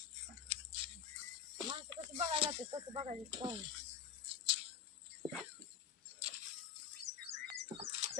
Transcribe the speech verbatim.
माणसं कसं बघायला जाते कसं बघायचं पाहून